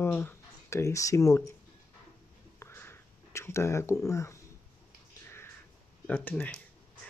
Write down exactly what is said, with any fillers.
cái xê một chúng ta cũng đặt thế này.